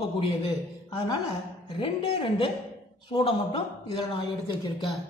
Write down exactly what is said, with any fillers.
கூடியது. அதனால் ரெண்டே ரெண்டு சூடை மட்டும் இதில் நான் எடுத்து வச்சுருக்கேன்.